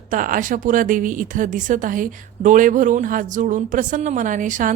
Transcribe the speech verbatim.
आशापुरा देवी इथं दिसत आहे. डोळे भरून हात जोडून प्रसन्न मनाने शांत